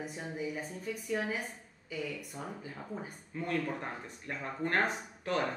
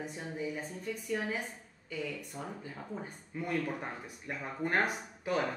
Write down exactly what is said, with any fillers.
de las infecciones eh, son las vacunas. Muy importantes. Las vacunas, todas las